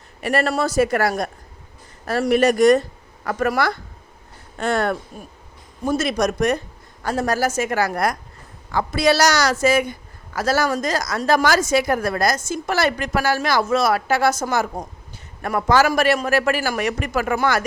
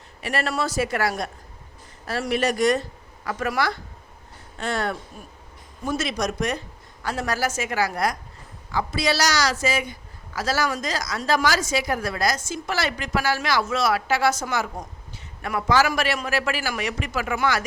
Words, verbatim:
என்னென்னமோ சேர்க்குறாங்க. மிளகு, அப்புறமா முந்திரி பருப்பு அந்த மாதிரிலாம் சேர்க்குறாங்க. அப்படியெல்லாம் சே அதெல்லாம் வந்து அந்த மாதிரி சேர்க்குறத விட சிம்பிளாக இப்படி பண்ணாலுமே அவ்வளோ அட்டகாசமாக இருக்கும். நம்ம பாரம்பரிய முறைப்படி நம்ம எப்படி பண்ணுறோமோ அதே